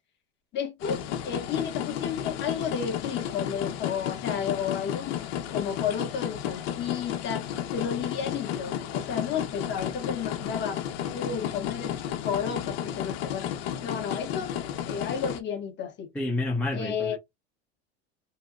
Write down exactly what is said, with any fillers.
Después eh, tiene casi siempre algo de frijoles o, o sea, o algún como poroto en salsita, pero livianito. O sea, no es pesado. Yo me imaginaba, uy, comer porotos, no sé, bueno. No, no, eso, eh, algo livianito así. Sí, menos mal. Eh,